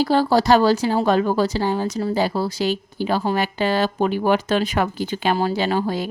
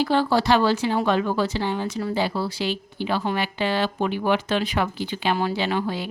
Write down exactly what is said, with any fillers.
করে কথা বলছিলাম, গল্প করছিলাম, আমি বলছিলাম দেখো সেই কীরকম একটা পরিবর্তন, সব কিছু কেমন যেন হয়ে